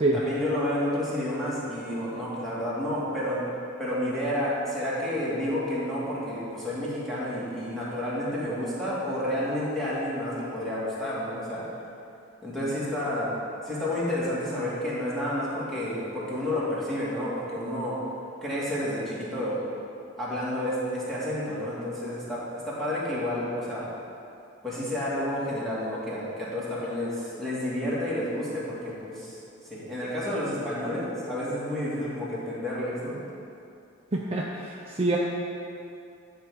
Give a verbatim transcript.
Sí. También yo lo veo en otros idiomas y digo, no, pues la verdad no, pero, pero mi idea era, ¿será que digo que no porque pues, soy mexicano y, y naturalmente me gusta o realmente a alguien más le podría gustar, ¿no? O sea, entonces sí está, sí está muy interesante saber que no es nada más porque, porque uno lo percibe, ¿no? Porque uno crece desde chiquito hablando este, este acento, ¿no? Entonces está, está padre que igual, o sea, pues sí sea algo general, ¿no? Que, que a todos también les, les divierta y les guste, porque pues sí, en el caso de los españoles a veces es muy difícil como que entenderles, ¿no? Sí,